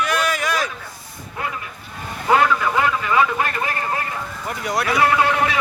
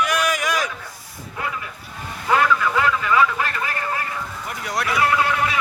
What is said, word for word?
ஓடுங்க ஓடுங்க ஓடுங்க ஓடுங்க ஓடுங்க